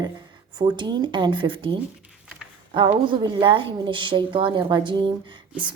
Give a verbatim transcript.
fourteen and fifteen. أعوذ بالله من الشيطان الرجيم.